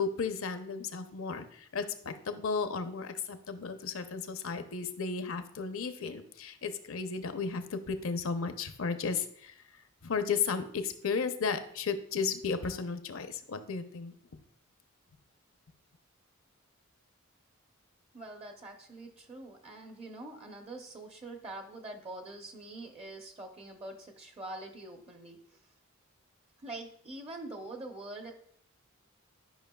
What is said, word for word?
to present themselves more respectable or more acceptable to certain societies they have to live in. It's crazy that we have to pretend so much for just for just some experience that should just be a personal choice. What do you think? Well, that's actually true. And you know, another social taboo that bothers me is talking about sexuality openly. Like, even though the world